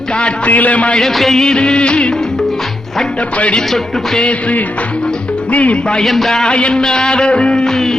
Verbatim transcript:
காட்டில மழை பெய்யுது, சட்டப்படி சொட்டு பேசு, நீ பயந்தா என்ன ஆவது?